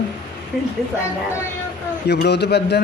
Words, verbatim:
ఇప్పుడు అవుతూ పెద్ద